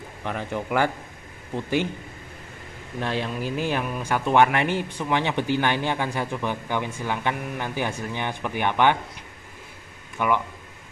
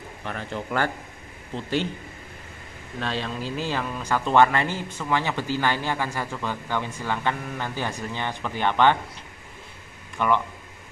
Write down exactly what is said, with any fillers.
warna coklat, putih. Nah yang ini yang satu warna ini semuanya betina, ini akan saya coba kawin silangkan, nanti hasilnya seperti apa. Kalau